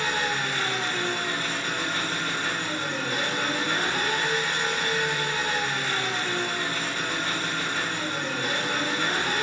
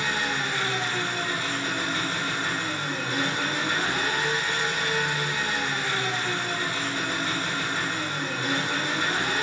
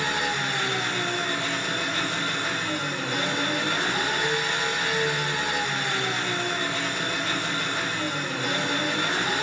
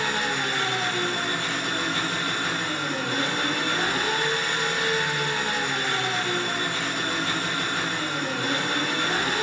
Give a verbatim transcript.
(no speech)